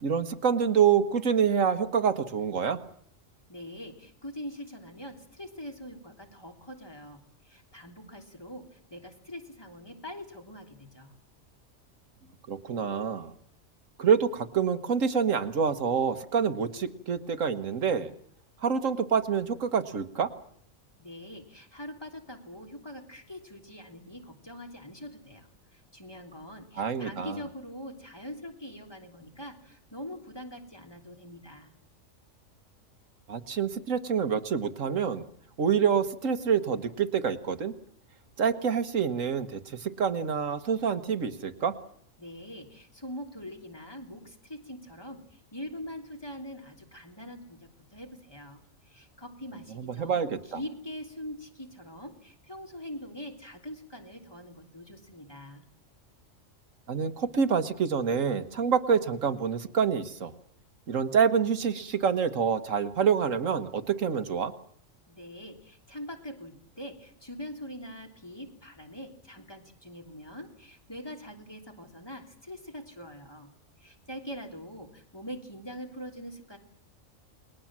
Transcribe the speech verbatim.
이런 습관들도 꾸준히 해야 효과가 더 좋은 거야? 네, 꾸준히 실천하면 스트레스 해소 효과가 더 커져요. 반복할수록 내가 스트레스 상황에 빨리 적응하게 되죠. 그렇구나. 그래도 가끔은 컨디션이 안 좋아서 습관을 못 지킬 때가 있는데 하루 정도 빠지면 효과가 줄까? 네, 하루 빠졌다고 효과가 크게 줄지 않으니 걱정하지 않으셔도 돼요. 중요한 건 다행이다. 장기적으로 자연스럽게 이어가는 거니까 너무 부담 갖지 않아도 됩니다. 아침 스트레칭을 며칠 못하면 오히려 스트레스를 더 느낄 때가 있거든? 짧게 할 수 있는 대체 습관이나 소소한 팁이 있을까? 네, 손목 돌리기나 목 스트레칭처럼 일 분만 투자하는 아주 간단한 동작부터 해보세요. 커피 어, 마시기 한번 전 해봐야겠다. 깊게 숨쉬기처럼 평소 행동에 작은 습관을 더하는 것도 좋습니다. 나는 커피 마시기 전에 창밖을 잠깐 보는 습관이 있어. 이런 짧은 휴식 시간을 더 잘 활용하려면 어떻게 하면 좋아? 네, 창밖을 볼 때 주변 소리나 빛, 바람에 잠깐 집중해 보면 뇌가 자극에서 벗어나 스트레스가 줄어요. 짧게라도 몸의 긴장을 풀어주는 습관